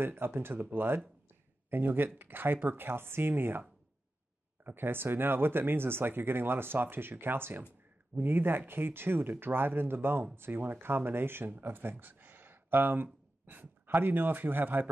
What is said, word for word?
it up into the blood, and you'll get hypercalcemia. Okay, so now what that means is like you're getting a lot of soft tissue calcium. We need that K two to drive it into the bone, so you want a combination of things. Um, how do you know if you have hyper